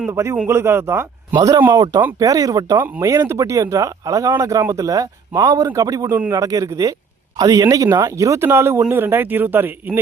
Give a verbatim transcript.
இந்த பதிவு உங்களுக்காக தான். மதுரை மாவட்டம் பேரையூர் வட்டம் மையனத்துப்பட்டி என்ற அழகான கிராமத்தில் மாபெரும் கபடி போட்டி ஒன்று நடக்க இருக்குது. அது என்னைக்குன்னா இருபத்தி நாலு ஒன்று ரெண்டாயிரத்தி இருபத்தாறு இன்னைக்கு